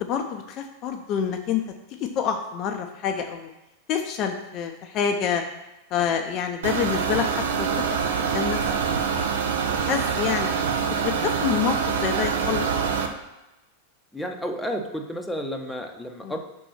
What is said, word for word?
برضه بتخاف برضه إنّك أنت تيجي تُقع في مرّة في حاجة أو تفشل في في حاجة، فيعني ده بالنسبة لك حتّى وأنت قدّام ناس بتخاف يعني كنت بتخاف من موقف زي ده يحصل لك؟ يعني أوقات كنت مثلًا لمّا لمّا إمم. أر